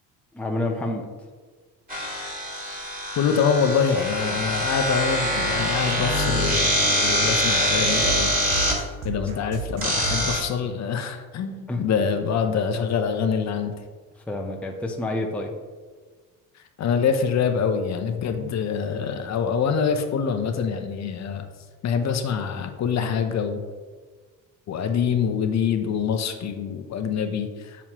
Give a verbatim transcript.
عامل ايه يا محمد؟ كله تمام والله يعني انا قاعد اهو يعني قاعد بفصل وبسمع اغاني كده وانت عارف لما بحب افصل ب- بقعد اشغل اغاني اللي عندي. فاهمك، يعني بتسمع ايه طيب؟ انا ليا في الراب قوي يعني بجد او او انا ليا في كله عامه يعني بحب اسمع كل حاجه و- وقديم وجديد ومصري واجنبي